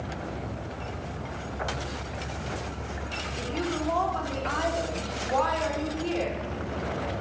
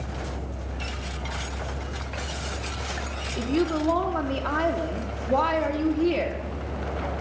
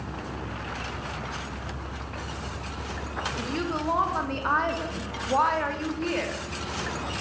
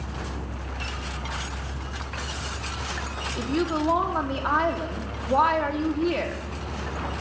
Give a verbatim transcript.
If you belong on the island, why are you here?